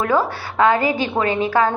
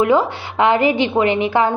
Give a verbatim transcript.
গুলো রেডি করে নিই, কারণ